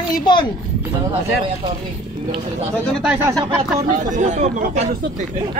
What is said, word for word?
Ibon! Dito na tayo sa attorney. Dito na tayo sa attorney. Susunod, mga palusot eh.